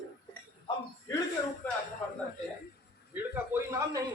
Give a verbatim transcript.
हम भीड़ के रूप में आक्रमण करते हैं। भीड़ का कोई नाम नहीं